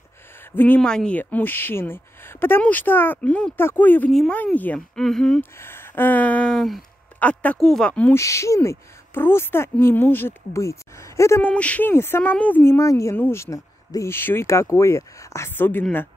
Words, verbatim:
внимание мужчины. Потому что, ну, такое внимание угу, э, от такого мужчины просто не может быть. Этому мужчине самому внимание нужно. Да еще и какое. Особенно